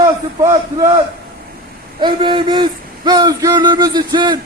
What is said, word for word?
Partiler emeğimiz ve özgürlüğümüz için